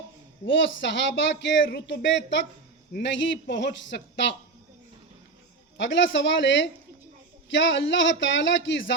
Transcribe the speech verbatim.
वो सहाबा के रुतबे तक नहीं पहुंच सकता। अगला सवाल है, क्या अल्लाह ताला की